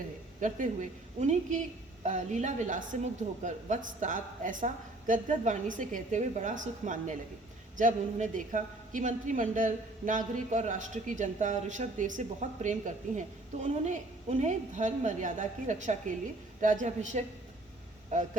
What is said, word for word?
करते हुए उन्हीं की लीला विलास से मुग्ध होकर वत्स तात ऐसा गदगद वाणी से कहते हुए बड़ा सुख मानने लगे। जब उन्होंने देखा कि मंत्रिमंडल, नागरिक और राष्ट्र की जनता ऋषभ देव से बहुत प्रेम करती हैं, तो उन्होंने उन्हें धर्म मर्यादा की रक्षा के लिए राज्याभिषेक